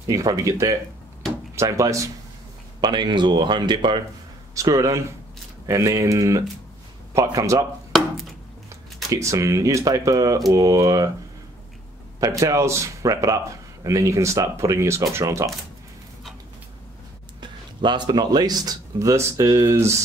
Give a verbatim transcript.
You can probably get that same place, Bunnings or Home Depot. Screw it in, and then pipe comes up. Get some newspaper or paper towels, wrap it up, and then you can start putting your sculpture on top. Last but not least, this is